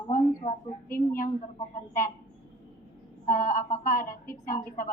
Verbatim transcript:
membangun suatu tim yang berkompeten. Uh, apakah ada tips yang bisa